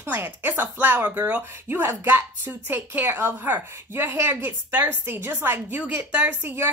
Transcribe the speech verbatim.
plant. It's a flower, girl. You have got to take care of her. Your hair gets thirsty. Just like you get thirsty, your